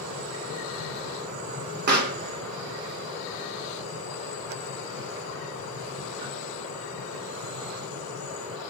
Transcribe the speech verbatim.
(no speech)